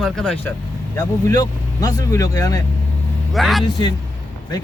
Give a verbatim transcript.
Arkadaşlar ya bu vlog nasıl bir vlog yani? Neredesin?